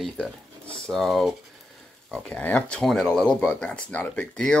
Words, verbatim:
underneath it. So, okay, I have torn it a little, but that's not a big deal.